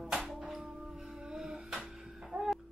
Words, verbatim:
(no speech)